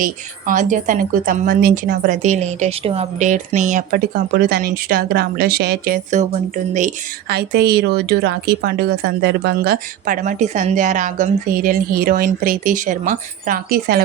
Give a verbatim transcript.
ఆద్య తనకు సంబంధించిన ప్రతి లేటెస్ట్ అప్డేట్స్ని ఎప్పటికప్పుడు తన ఇన్స్టాగ్రామ్లో షేర్ చేస్తూ ఉంటుంది. అయితే ఈరోజు రాఖీ పండుగ సందర్భంగా పడమటి సంధ్యారాగం సీరియల్ హీరోయిన్ ప్రీతి శర్మ రాఖీ సెలబ్రేట్